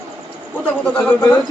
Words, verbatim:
কোথা কোথা